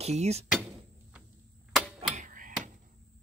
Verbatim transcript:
keys.